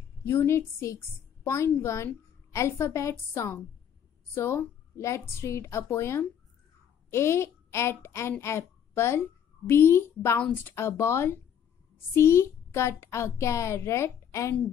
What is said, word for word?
Unit six point one Alphabet Song. So let's read a poem. A ate an apple, B bounced a ball, C cut a carrot, and